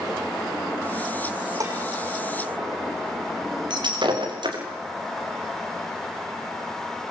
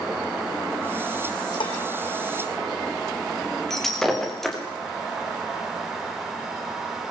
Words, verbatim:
(no speech)